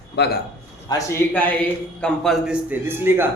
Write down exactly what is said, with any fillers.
बघा अशी ही काय कंपास दिसते, दिसली का?